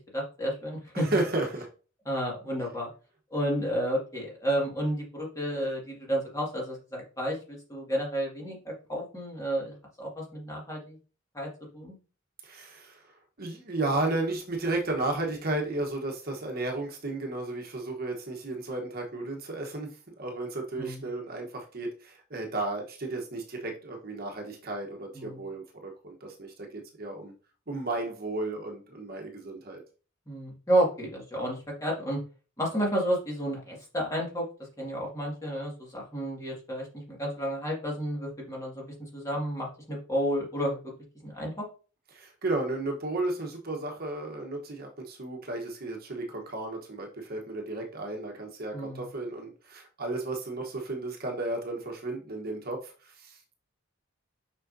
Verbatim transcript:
gedacht, sehr schön. Ah, wunderbar. Und, äh, okay, ähm, und die Produkte, die du dann so kaufst, also, du hast gesagt, Fleisch willst du generell weniger kaufen. Äh, hat's auch was mit Nachhaltigkeit zu tun? Ich ja, ne, nicht mit direkter Nachhaltigkeit, eher so das das Ernährungsding, genauso wie ich versuche jetzt nicht jeden zweiten Tag Nudeln zu essen, auch wenn's natürlich Mhm. schnell und einfach geht. Äh, da steht jetzt nicht direkt irgendwie Nachhaltigkeit oder Mhm. Tierwohl im Vordergrund, das nicht. Da geht's eher um um mein Wohl und und meine Gesundheit. Mhm. Ja, okay, das ist ja auch nicht verkehrt. Und machst du manchmal so was wie so 'n Reste-Eintopf? Das kennen ja auch manche, ne? So Sachen, die jetzt vielleicht nicht mehr ganz so lange haltbar sind, würfelt man dann so 'n bisschen zusammen, macht sich 'ne Bowl oder wirklich diesen Eintopf? Genau, 'ne 'ne Bowl ist 'ne super Sache, äh, nutze ich ab und zu. Gleiches gilt jetzt Chili con Carne zum Beispiel, fällt mir da direkt ein. Da kannst du ja Mhm. Kartoffeln und alles, was du noch so findest, kann da ja drin verschwinden in dem Topf.